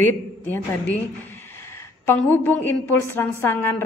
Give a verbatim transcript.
ya tadi penghubung impuls rangsangan